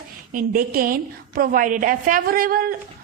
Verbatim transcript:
in Deccan provided a favorable